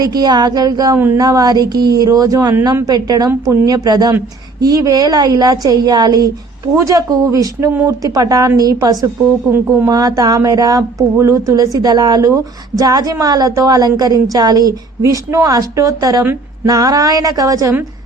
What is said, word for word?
ఆకలిగా ఉన్న వారికి ఈరోజు అన్నం పెట్టడం పుణ్యప్రదం. ఈ వేళ ఇలా చెయ్యాలి. పూజకు విష్ణుమూర్తి పటాన్ని పసుపు, కుంకుమ, తామర పువ్వులు, తులసి దళాలు, జాజిమాలతో అలంకరించాలి. విష్ణు అష్టోత్తరం, నారాయణ కవచం